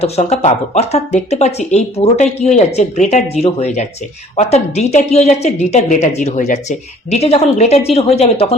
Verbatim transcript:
সংখ্যা পাবো। অর্থাৎ দেখতে পাচ্ছি এই পুরোটাই কি হয়ে যাচ্ছে, গ্রেটার জিরো হয়ে যাচ্ছে। অর্থাৎ ডিটা কি হয়ে যাচ্ছে, ডিটা গ্রেটার জিরো হয়ে যাচ্ছে। ডিটা যখন গ্রেটার জিরো হয়ে যাবে তখন